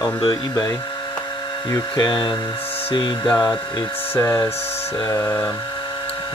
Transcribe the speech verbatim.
on the eBay, you can see that it says uh,